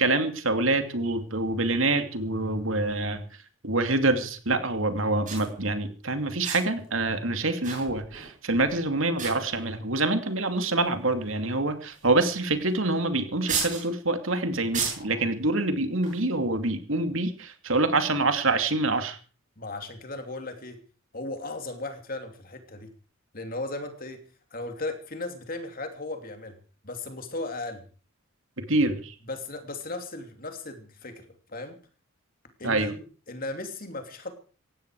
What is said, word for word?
كلام فاولات وب- وبلينات و... و... وهيدرز. لا هو ما هو ما يعني فاهم، ما فيش حاجه. آه، انا شايف ان هو في المراكز الهجوميه ما بيعرفش يعملها، وزمان كان بيلعب نص ملعب برضه. يعني هو هو بس فكرته ان هو ما بيقومش بكذا دور في وقت واحد زي ميسي، لكن الدور اللي بيقوم بيه هو بيقوم بيه. مش هقول لك عشرة من عشرة، عشرين من عشرة. ما عشان كده انا بقول لك ايه، هو اعظم واحد فعلا في الحته دي. لان هو زي ما انت ايه، انا قلت لك في ناس بتعمل حاجات هو بيعملها بس بمستوى اقل. بكتير. بس بس نفس ال... نفس الفكره، فاهم؟ ان ايوه. ان ميسي ما فيش حد